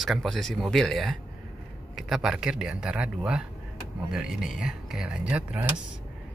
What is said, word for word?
Kan posisi mobil ya, kita parkir di antara dua mobil ini ya. Oke, lanjut terus.